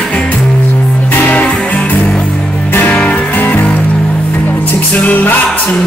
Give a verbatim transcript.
It takes a lot to